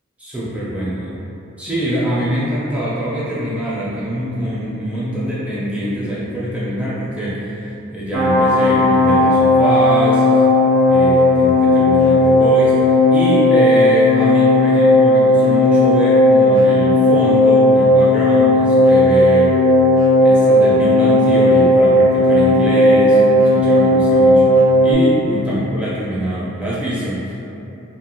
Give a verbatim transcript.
Súper bueno. Sí, a mí me ha encantado. Tengo que terminarla. Tengo como un, un montón de pendientes ahí por terminar porque eh, ya empecé con el de los sofás. Eh, tengo que terminar The Boys. Y eh, a mí me, me gusta mucho ver como en el fondo, en el background, es, eh, ver estas del Big Bang Theory para practicar inglés. Eso ya me gusta mucho. Y tampoco la he terminado. ¿La has visto?